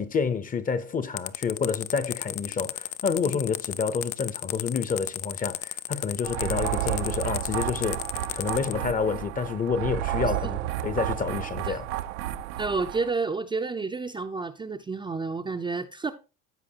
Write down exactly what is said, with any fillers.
建议你去再复查去，或者是再去看医生。那如果说你的指标都是正常，都是绿色的情况下，他可能就是给到一个建议，就是啊，直接就是可能没什么太大问题，但是如果你有需要，可能可以再去找医生这样。对，我觉得我觉得你这个想法真的挺好的，我感觉特